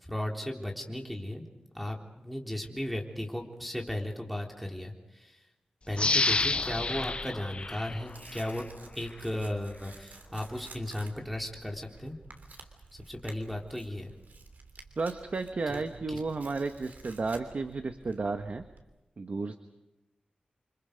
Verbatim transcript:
Fraud से बचने के लिए आपने जिस भी व्यक्ति को से पहले तो बात करी है, पहले तो देखिए क्या वो आपका जानकार है, क्या वो एक अ, आप उस इंसान पे ट्रस्ट कर सकते हैं। सबसे पहली बात तो ये है ट्रस्ट का क्या है कि कि वो हमारे एक रिश्तेदार के भी रिश्तेदार हैं, दूर